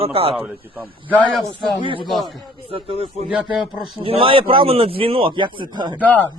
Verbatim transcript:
направлять і там. Дай я встану, будь ласка. Я тебе прошу. Він має право на дзвінок, як це так? Да.